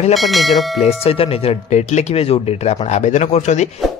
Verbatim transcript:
पहला पर निजर प्लेस सहित निजर डेट लिखिए जो डेट रे आपण आवेदन करछोदी